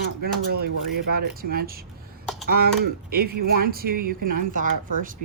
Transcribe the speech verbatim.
not gonna really worry about it too much. Um, if you want to, you can unthaw it first